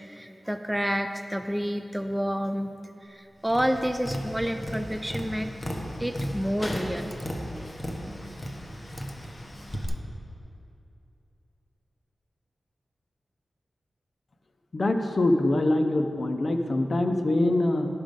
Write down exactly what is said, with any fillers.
The cracks, the breathe, the warmth, all these small imperfections make it more real. That's so true. I like your point. Like sometimes when uh,